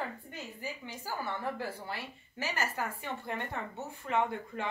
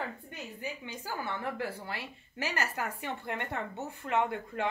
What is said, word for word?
Un petit basic, mais ça, on en a besoin. Même à ce temps-ci, on pourrait mettre un beau foulard de couleur.